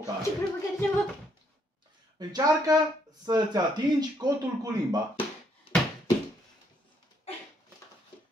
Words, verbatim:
Încearcă să-ți atingi cotul cu limba.